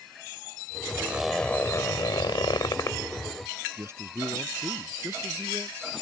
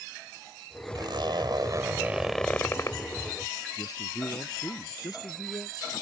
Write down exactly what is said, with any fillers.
Just as you want to. Just as you want.